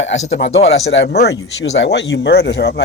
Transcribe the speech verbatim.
I said to my daughter, I said, I murdered you. She was like, what? You murdered her? I'm like,